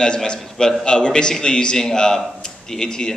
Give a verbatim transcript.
as my speech, but uh, we're basically using um, the A T and